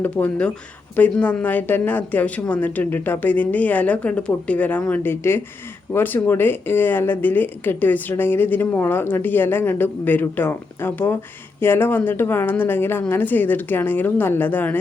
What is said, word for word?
പോകുന്നു. അപ്പോൾ ഇത് നന്നായിട്ട് തന്നെ അത്യാവശ്യം വന്നിട്ടുണ്ട് കേട്ടോ. അപ്പോൾ ഇതിൻ്റെ ഇലയൊക്കെ ഉണ്ട് പൊട്ടി വരാൻ വേണ്ടിയിട്ട് കുറച്ചും കൂടി ഇല ഇതിൽ കെട്ടി വെച്ചിട്ടുണ്ടെങ്കിൽ ഇതിന് മുള ഇങ്ങോട്ട് ഇല ഇങ്ങോട്ട് വരും കേട്ടോ. അപ്പോൾ ഇല വന്നിട്ട് വേണമെന്നുണ്ടെങ്കിൽ അങ്ങനെ ചെയ്തെടുക്കുകയാണെങ്കിലും നല്ലതാണ്.